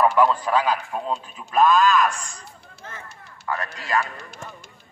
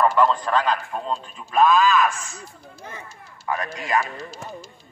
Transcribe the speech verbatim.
membangun serangan punggung tujuh belas. Ada Tian.